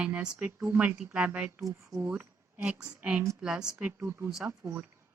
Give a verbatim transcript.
minus फिर to multiply by two four x and plus फिर to to ज़ा four